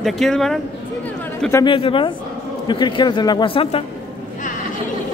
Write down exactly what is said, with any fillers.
¿De aquí del Barán? Sí, del Barán. ¿Tú también eres del Barán? Yo creí que eras del Agua Santa.